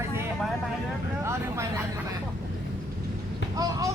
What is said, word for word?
ไปไปเร็วเร็วเอาดึงไปนะดึงไป